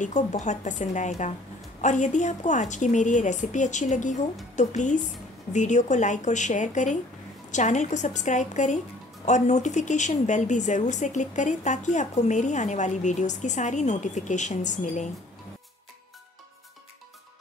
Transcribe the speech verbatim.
को बहुत पसंद आएगा। और यदि आपको आज की मेरी ये रेसिपी अच्छी लगी हो तो प्लीज़ वीडियो को लाइक और शेयर करें, चैनल को सब्सक्राइब करें और नोटिफिकेशन बेल भी ज़रूर से क्लिक करें ताकि आपको मेरी आने वाली वीडियोस की सारी नोटिफिकेशंस मिलें।